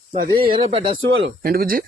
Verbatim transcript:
అది ఎర్రపేట స్కూల్ ఏంటి బుజ్జి